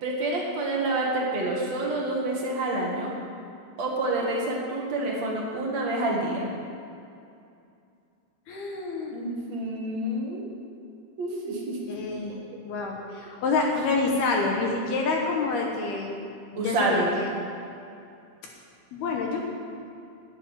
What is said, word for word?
¿Prefieres poder lavarte el pelo solo dos veces al año o poder revisar tu teléfono una vez al día? Ujú. Eh, wow. O sea, revisarlo, ni siquiera como de que yo sabía Usarlo. que, bueno, yo